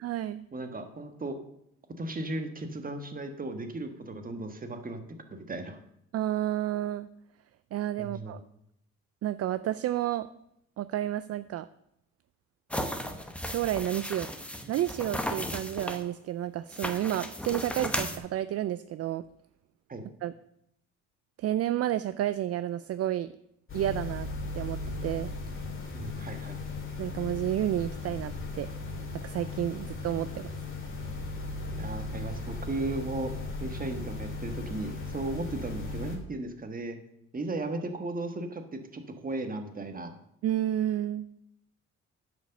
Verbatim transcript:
はい。もうなんか本当、今年中に決断しないとできることがどんどん狭くなっていくみたいなあー、いや、でも、感じの。なんか私もわかります。なんか、将来何しよう、何しようっていう感じではないんですけど、なんかその今、普通に社会人として働いてるんですけど、はい。なんか定年まで社会人やるのすごい嫌だなって思ってて、はいはい。なんかもう自由に生きたいなって、なんか最近ずっと思ってます。いやー、わかります。僕も正社員とかやってる時にそう思ってたんですけど、何て言うんですかね。いざ辞めて行動するかって言うとちょっと怖えなみたいな。うーん。